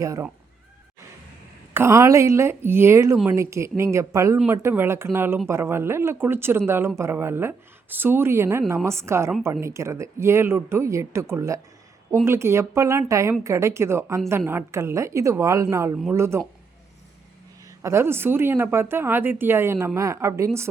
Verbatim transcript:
பரிகாரம். காலையில் ஏழு மணிக்கு நீங்கள் பல் மட்டும் விளக்குனாலும் பரவாயில்ல, இல்லை குளிச்சிருந்தாலும் பரவாயில்ல, சூரியனை நமஸ்காரம் பண்ணிக்கிறது ஏழு டு எட்டுக்குள்ளே. உங்களுக்கு எப்போல்லாம் டைம் கிடைக்குதோ அந்த நாட்களில், இது வாழ்நாள் முழுதும். அதாவது சூரியனை பார்த்து ஆதித்யாய நம அப்படின்னு